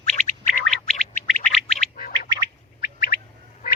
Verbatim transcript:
(no speech)